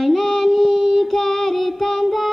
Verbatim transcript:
Nanika